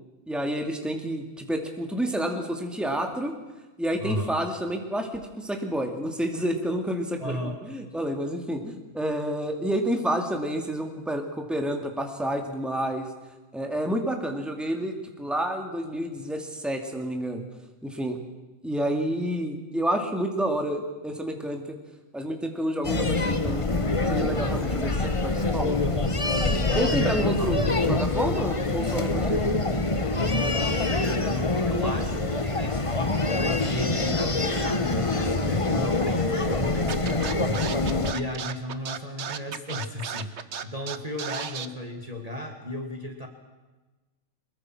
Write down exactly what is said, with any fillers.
E aí eles têm que, tipo, é tipo, tudo encenado como se fosse um teatro, e aí tem uhum. fases também, eu acho que é tipo Sackboy, não sei dizer porque eu nunca vi Sackboy, uhum. falei, mas enfim. É, e aí tem fases também, vocês vão cooperando pra passar e tudo mais. É, é muito bacana, eu joguei ele tipo lá em dois mil e dezessete, se eu não me engano. Enfim, e aí eu acho muito da hora essa mecânica. Faz muito tempo que eu não jogo um jogo assim, então seria legal fazer fazer esse set principal. Eles têm pego contra o plataforma ou só no controle? E a gente não relaciona a resposta. Então eu fui olhar pra gente jogar e eu vi que ele tá